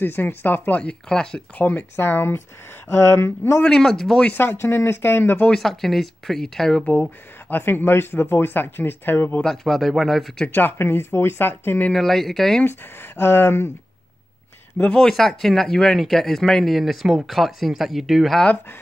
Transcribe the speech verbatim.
and stuff, like your classic comic sounds. Um, not really much voice acting in this game. The voice acting is pretty terrible. I think most of the voice acting is terrible. That's why they went over to Japanese voice acting in the later games. Um, the voice acting that you only get is mainly in the small cutscenes that you do have.